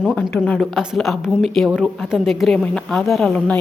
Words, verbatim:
అంటున్నాడు. అసలు ఆ భూమి ఎవరు, అతని దగ్గర ఏమైనా ఆధారాలు ఉన్నాయి